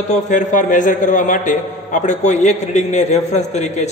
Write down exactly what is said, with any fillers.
તો ફેરફાર મેઝર કરવા માટે આપણે કોઈ એક રીડિંગને રેફરન્સ તરીકે